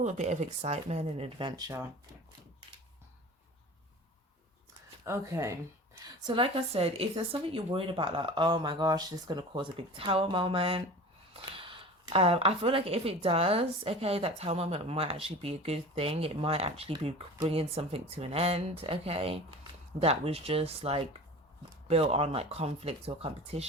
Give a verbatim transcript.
A bit of excitement and adventure. Okay, so like I said, if there's something you're worried about, like, oh my gosh, this is going to cause a big tower moment, um, I feel like if it does, okay, that tower moment might actually be a good thing. It might actually be bringing something to an end, okay, that was just like built on like conflict or competition.